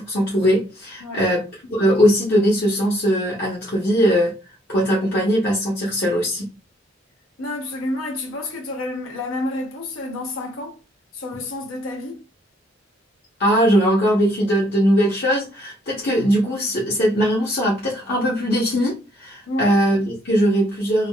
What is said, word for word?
pour s'entourer, Ouais. euh, pour euh, aussi donner ce sens euh, à notre vie, euh, pour être accompagné et pas se sentir seul aussi. Non, absolument. Et tu penses que tu aurais la même réponse euh, dans cinq ans sur le sens de ta vie? Ah, j'aurais encore vécu de, de nouvelles choses. Peut-être que du coup, ce- cette, ma réponse sera peut-être un peu plus définie, Ouais. euh, peut-être que j'aurai plusieurs